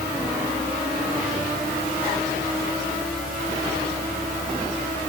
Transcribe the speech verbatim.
(no speech)